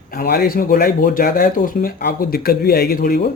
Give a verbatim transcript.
हमारे इसमें गोलाई बहुत ज़्यादा है तो उसमें आपको दिक्कत भी आएगी थोड़ी बहुत।